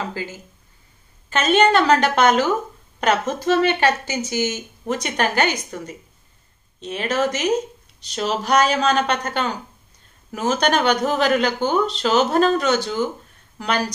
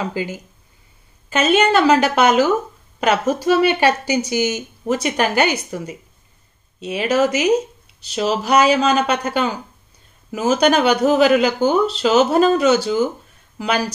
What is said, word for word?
పంపిణీ. కళ్యాణ మండపాలు ప్రభుత్వమే కట్టించి ఉచితంగా ఇస్తుంది. ఏడోది శోభాయమాన పథకం. నూతన వధూవరులకు శోభనం రోజు మంచి